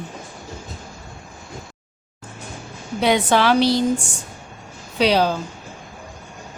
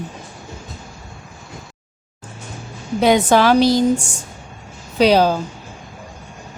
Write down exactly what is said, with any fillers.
Beza means fair.